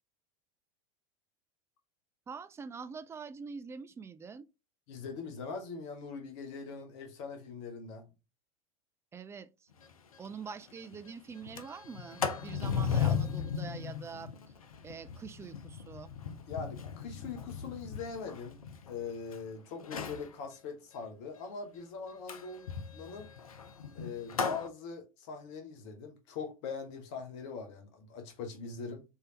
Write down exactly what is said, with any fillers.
Ha, sen Ahlat Ağacı'nı izlemiş miydin? İzledim, izlemez miyim ya, Nuri Bilge Ceylan'ın efsane filmlerinden. Evet. Onun başka izlediğin filmleri var mı? Bir Zamanlar Anadolu'da ya da e, Kış Uykusu. Yani Kış Uykusu'nu izleyemedim. Ee, çok beni böyle kasvet sardı. Ama Bir Zaman Anadolu'nun e, bazı sahnelerini izledim. Çok beğendiğim sahneleri var yani. Açıp açıp izlerim.